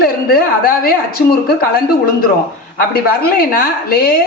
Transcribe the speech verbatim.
இருந்து அதாவே அச்சு முறுக்கு கலந்து உளுந்துரும். அப்படி வரலைன்னா லே